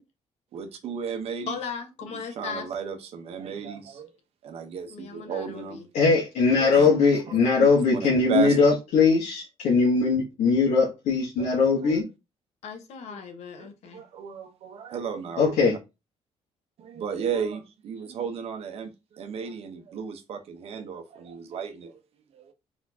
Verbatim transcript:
with two M eighty. Hola, ¿cómo estás? Trying to light up some M eighties, and I guess he's holding them. Hey, Nairobi, Nairobi, can you mute up, please? Can you mute up, please, Nairobi? I said hi, but okay. Hello, Nairobi. Okay. But yeah, he, he was holding on to M eighty and he blew his fucking hand off when he was lighting it.